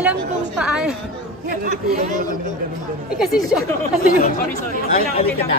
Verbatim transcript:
Alam kung paano. Eh kasi siya. Sorry, sorry. Okay lang, okay lang.